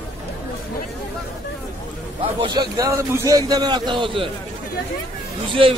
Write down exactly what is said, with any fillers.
Ben boşa gidemedim, müzeye gidemem hafta olsun. Müzeye